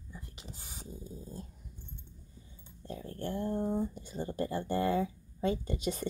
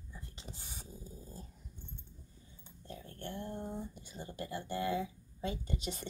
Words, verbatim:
I don't know if you can see. There we go. There's a little bit of there. Right, there's just